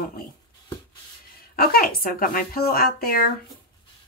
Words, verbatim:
don't we? Okay, so I've got my pillow out there.